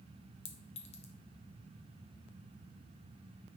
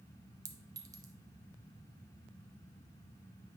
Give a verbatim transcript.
(no speech)